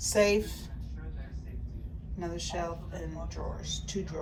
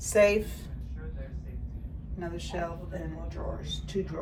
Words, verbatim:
safe, another shelf, and drawers, two drawers.